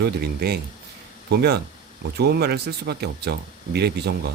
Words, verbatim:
재료들인데 보면 뭐 좋은 말을 쓸 수밖에 없죠. 미래 비전과